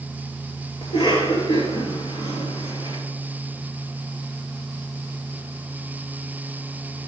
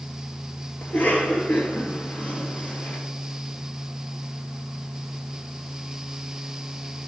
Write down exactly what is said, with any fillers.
(no speech)